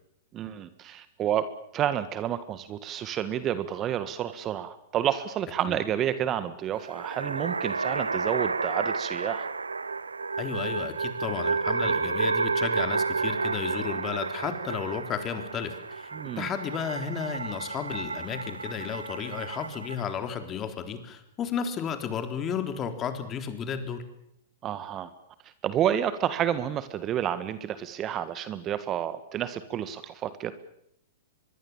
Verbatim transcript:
إمم. هو فعلًا كلامك مضبوط، السوشيال ميديا بتغيّر الصورة بسرعة. طب لو حصلت حملة أكيد. إيجابية كده عن الضيافة، هل ممكن فعلًا تزوّد عدد السياح؟ أيوه، أيوه، أكيد طبعًا، الحملة الإيجابية دي بتشجّع ناس كتير كده يزوروا البلد حتى لو الواقع فيها مختلف. إمم. التحدي بقى هنا إن أصحاب الأماكن كده يلاقوا طريقة يحافظوا بيها على روح الضيافة دي، وفي نفس الوقت برضه يرضوا توقعات الضيوف الجداد دول. أها. طب هو إيه أكتر حاجة مهمة في تدريب العاملين كده في السياحة علشان الضيافة تناسب كل الثقافات كده؟